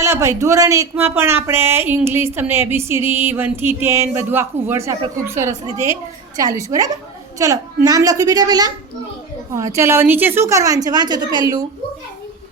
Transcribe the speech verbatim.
ચાલો ભાઈ, ધોરણ એકમાં પણ આપણે ઇંગ્લિશ તમને એબીસીડી વનથી ટેન બધું આખું વર્ષ આપણે ખૂબ સરસ રીતે ચાલ્યું છે, બરાબર? ચલો નામ લખ્યું બેટા પહેલાં? હા, ચલો નીચે શું કરવાનું છે વાંચો તો પહેલું